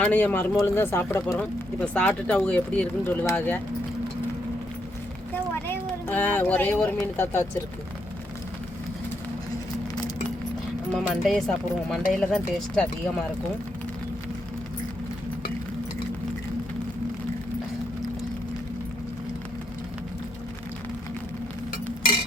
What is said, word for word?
நானும் என் மருமகளும் தான் சாப்பிட போகிறோம். இப்போ சாப்பிட்டுட்டு அவங்க எப்படி இருக்குன்னு சொல்லுவாங்க. ஒரே ஒரு மீன் தாத்தா வச்சிருக்கு. நம்ம மண்டையை சாப்பிடுவோம். மண்டையில் தான் டேஸ்ட் அதிகமாக இருக்கும்.